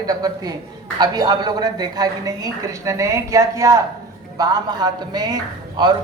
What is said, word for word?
डबर थे। अभी आप लोगों ने देखा कि नहीं, कृष्ण ने क्या किया, बाम हाथ में और